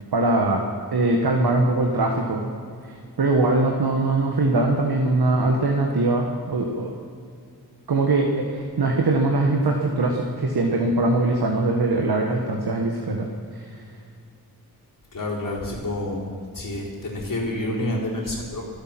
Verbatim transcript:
para eh, calmar un poco el tráfico. Pero igual no, no, nos brindaron también una alternativa, o, o, como que no es que tenemos las infraestructuras suficientes como para movilizarnos desde largas distancias en bicicleta. Claro, claro, si, como, si tenés que vivir únicamente en el centro,